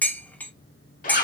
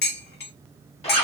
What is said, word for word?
(no speech)